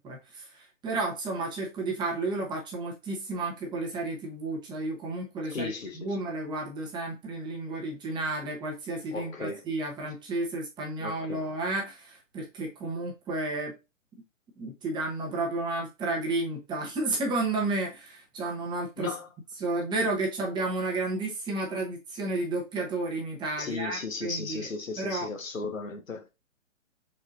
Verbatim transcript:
Però insomma cerco di farlo, io lo faccio moltissimo anche con le serie tivù, cioè io comunque le Sì, serie sì, sì, tivù sì. me le guardo sempre in lingua originale, qualsiasi Ok, lingua sia, francese, ok. spagnolo, eh, perché comunque ti danno proprio un'altra grinta, secondo me, hanno un altro No, senso. È vero che ci abbiamo una grandissima tradizione di doppiatori in Italia, sì, sì, eh, sì, sì, sì, quindi sì, sì, sì, sì, però assolutamente.